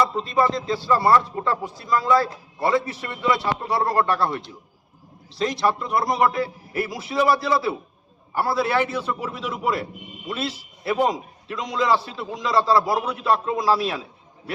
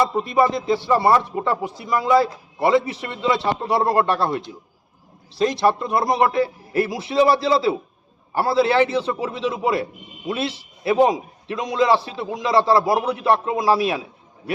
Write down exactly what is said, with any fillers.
প্রতিবাদে তেসরা মার্চ গোটা পশ্চিমবাংলায় কলেজ বিশ্ববিদ্যালয় ছাত্র ধর্মঘট ডাকা হয়েছিল। সেই ছাত্র ধর্মঘটে এই মুর্শিদাবাদ জেলাতেও আমাদের এআইডিএসও কর্মীদের উপরে পুলিশ এবং তৃণমূলের আশ্রিত গুন্ডারা তারা বর্বরোচিত আক্রমণ নামিয়ে আনে।